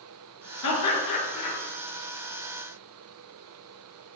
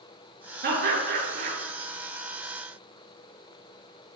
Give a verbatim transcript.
(no speech)